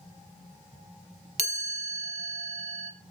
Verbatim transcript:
(no speech)